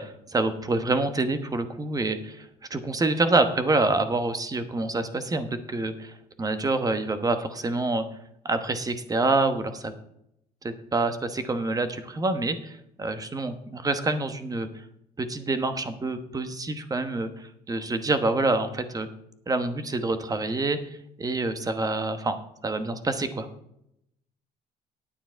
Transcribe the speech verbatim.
Ça pourrait vraiment t'aider pour le coup et je te conseille de faire ça. Après voilà, à voir aussi, heu, comment ça va se passer, hein. Peut-être que ton manager, heu, il va pas forcément, heu, apprécier et cetera ou alors ça va peut-être pas se passer comme, heu, là tu le prévois mais heu, justement, on reste quand même dans une, heu, petite démarche un peu positive quand même, heu, de se dire: «Bah, voilà, en fait, heu, là mon but c'est de retravailler et heu, ça va enfin, ça va bien se passer, quoi».